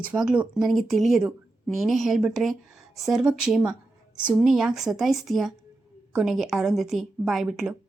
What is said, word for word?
ನಿಜವಾಗ್ಲೂ ನನಗೆ ತಿಳಿಯದು, ನೀನೇ ಹೇಳಿಬಿಟ್ರೆ ಸರ್ವಕ್ಷೇಮ, ಸುಮ್ಮನೆ ಯಾಕೆ ಸತಾಯಿಸ್ತೀಯ? ಕೊನೆಗೆ ಅರುಂಧತಿ ಬಾಯ್ಬಿಟ್ಲು.